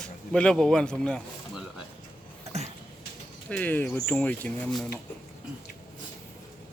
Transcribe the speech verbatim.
เมื่อเลิกบอกวันสมเนี่ยเมื่อไรเอ้ยไปจงไว้กินงั้นเลยเนาะ